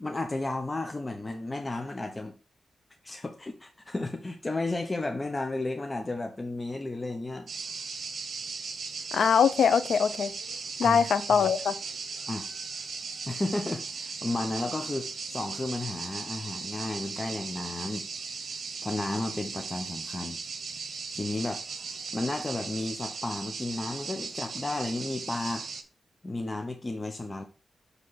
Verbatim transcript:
มันอาจจะยาวมากคือเหมือนมันแม่น้ำมันอาจจะจะจะไม่ใช่แค่แบบแม่น้ำเล็กๆมันอาจจะแบบเป็นเมตรหรืออะไรเงี้ยอ่าโอเคโอเคโอเคได้ค่ะต่อเลยค่ะอ่ะประมาณนั้นแล้วก็คือสองคือมันหาอาหารง่ายมันใกล้แหล่งน้ำเพราะน้ำมันเป็นปัจจัยสำคัญทีนี้แบบมันน่าจะแบบมีสัตว์ป่ามากินน้ำมันก็จับได้อะไรเงี้ยมีปลามีน้ำให้กินไว้สำหรับ